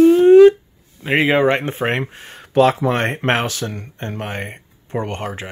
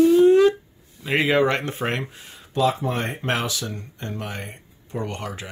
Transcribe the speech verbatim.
There you go, right in the frame. Block my mouse and, and my portable hard drive.